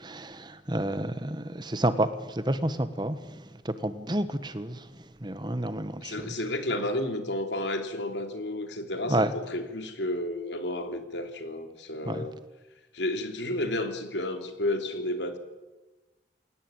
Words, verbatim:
Euh, c'est sympa, c'est vachement sympa. Tu apprends beaucoup de choses, mais vraiment énormément de C'est c'est choses. vrai que la marine, mettons, enfin, être sur un bateau, et cetera, ça me Ouais, tenterait plus que vraiment armée de terre, tu vois. Parce que, ouais. euh, j'ai j'ai toujours aimé un petit peu, un petit peu être sur des bateaux.